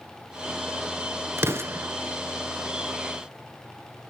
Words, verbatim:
(no speech)